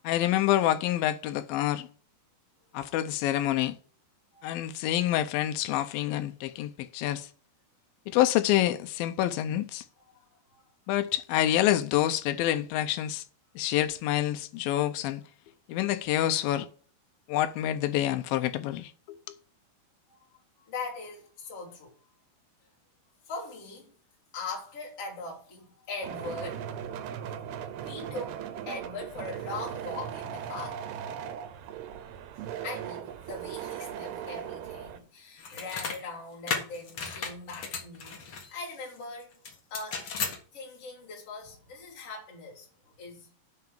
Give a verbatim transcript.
I remember walking back to the car after the ceremony and seeing my friends laughing and taking pictures. It was such a simple sentence, but I realized those little interactions, shared smiles, jokes, and even the chaos were what made the day unforgettable. That is so true. For me, after adopting Edward, we took Edward for a long walk in the park. I mean, the way he sniffed everything, ran around, and then came back to me. I remember uh, thinking this was this is happiness. Is